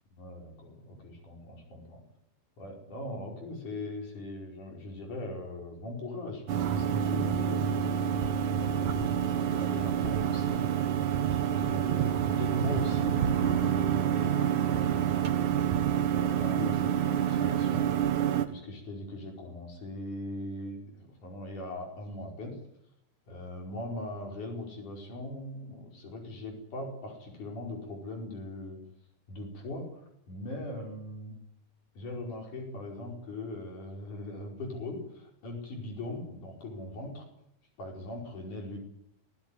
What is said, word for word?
Ouais, d'accord. Ok, je comprends, je comprends. Ouais, non, ok, c'est, c'est, je, je dirais, euh, bon courage, parce que c'est dur de, de garder la forme aussi. Et moi aussi, euh, dernièrement, je fais de la musculation, puisque je t'ai dit que j'ai commencé vraiment il y a un mois à peine. Euh, moi, ma réelle motivation, c'est vrai que j'ai pas particulièrement de problème de, de poids, mais euh, j'ai remarqué par exemple que, euh, un peu drôle, un petit bidon, donc mon ventre, par exemple, prenait lui.